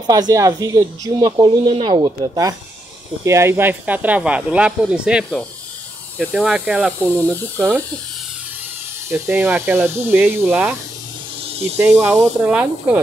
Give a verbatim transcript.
fazer a viga de uma coluna na outra, tá? Porque aí vai ficar travado. Lá, por exemplo, ó, eu tenho aquela coluna do canto, eu tenho aquela do meio lá e tenho a outra lá no canto.